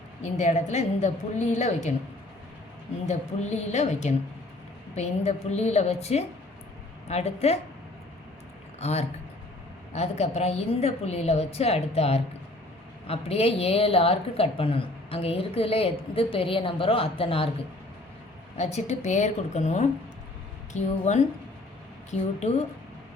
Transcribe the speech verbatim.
இந்த இடத்துல இந்த புள்ளியில் வைக்கணும், இந்த புள்ளியில் வைக்கணும். இப்போ இந்த புள்ளியில் வச்சு அடுத்த ஆர்க், அதுக்கப்புறம் இந்த புள்ளியில் வச்சு அடுத்த ஆர்க், அப்படியே ஏழு ஆர்க்கு கட் பண்ணணும். அங்கே இருக்கிறதுல எது பெரிய நம்பரோ அத்தனை ஆர்க்கு வச்சுட்டு பேர் கொடுக்கணும். Q one, Q two,